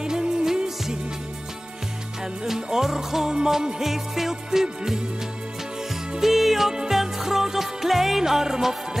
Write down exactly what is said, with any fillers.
muziek. En een orgelman heeft veel publiek. Wie ook bent, groot of klein, arm of rijk.